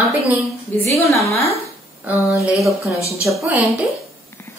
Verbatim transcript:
పిన్ని బిజీగా ఉన్నామా? లేదు, ఒక్క నిమిషం చెప్పు. ఏంటి?